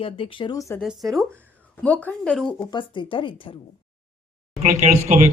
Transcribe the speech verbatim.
ಅಧ್ಯಕ್ಷರು ಸದಸ್ಯರು ಮುಖಂಡರು ಉಪಸ್ಥಿತರಿದ್ದರು.